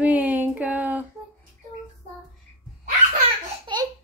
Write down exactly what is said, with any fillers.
Twinkle.